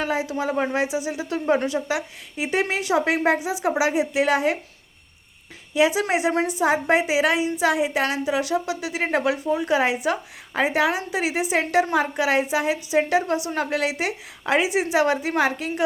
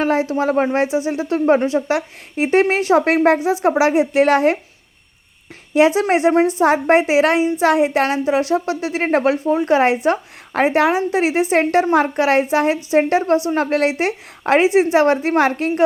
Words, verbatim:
आहे, तुम्हाला बनवायचं असेल तर तुम्ही बनवू शकता। इथे मी शॉपिंग बॅगचाच कपडा घेतलेला आहे। याचं मेजरमेंट सात बाय तेरा इंच आहे। त्यानंतर अशा पद्धतीने डबल फोल्ड करायचं आणि त्यानंतर इथे सेंटर मार्क करायचं आहे। सेंटरपासून आपल्याला इथे अडीच इंचावरती मार्किंग